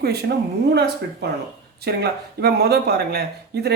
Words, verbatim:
ஈக்குவேஷனை மூணாக ஸ்ப்ளிட் பண்ணணும். சரிங்களா? இப்போ மொதல் பாருங்களேன், இது